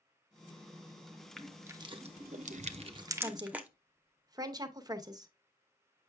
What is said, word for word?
twenty. French apple fritters.